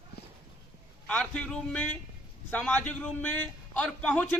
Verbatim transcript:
आर्थिक रूप में, सामाजिक रूप में और पहुंच